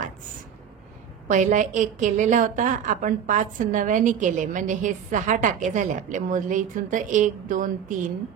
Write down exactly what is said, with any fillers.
पाच. पहिला एक केलेला होता आपण, पाच नव्याने केले म्हणजे हे सहा टाके झाले आपले. मोजले इथून तर एक दोन तीन